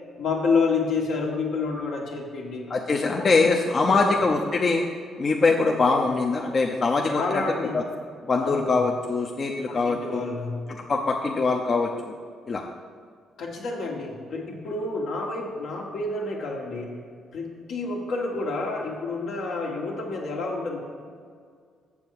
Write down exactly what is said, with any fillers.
మా పిల్లలు ఇచ్చేసారు. మీ పిల్లోడు కూడా చేరిపోయింది. వచ్చేసా అంటే సామాజిక ఒత్తిడి మీపై కూడా బా ఉండిందా? అంటే సామాజిక ఒత్తిడి చాలా అంటే అండి. ఒక బంధువులు కావచ్చు, స్నేహితులు పక్కింటి కావచ్చు, వాళ్ళు. చుట్టుపక్క పక్కింటి వాళ్ళు కావచ్చు ఇలా. ఖచ్చితంగా అండి. ప్ర ఇప్పుడు నా వైపు నా మీదనే కాదండి. ప్రతి ఒక్కళ్ళు కూడా ఇప్పుడున్న యువత మీద ఎలా ఉంటుంది